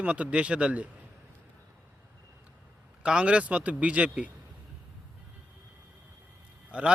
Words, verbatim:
ಮತ್ತು ದೇಶದಲ್ಲಿ ಕಾಂಗ್ರೆಸ್ ಮತ್ತು ಬಿಜೆಪಿ